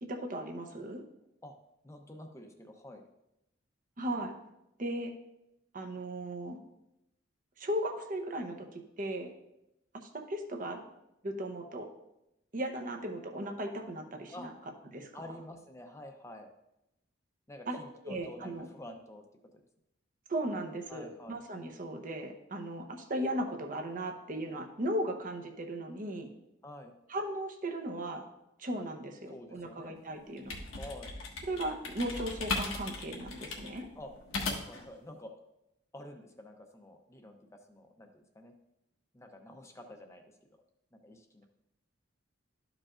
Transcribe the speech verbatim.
聞いたことあります？あ、なんとなくですけど、はい。はい。で、あの、小学生ぐらいの時って、明日テストがあると思うと、嫌だなって思うとお腹痛くなったりしあ、なかったですありか？ますね。はいはい。なんかあれっ緊張て、となんかあの不安とってことですね。そうなんです。はいはい。まさにそうで、あの、明日嫌なことがあるなっていうのは脳が感じてるのに、はい。反応してるのは腸なんですよ。そうですよね。お腹が痛いっていうの。はい。それが脳腸相関関係なんですね。あ、はいはいはい。なんかあるんですか？なんかその理論っていうか、その、なんていうんですかね、なんか直し方じゃないですけど、なんか意識の。